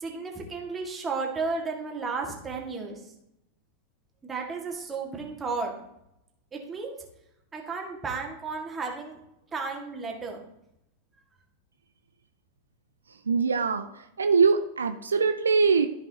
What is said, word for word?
significantly shorter than my last ten years. That is a sobering thought. It means I can't bank on having time later. Yeah, and you absolutely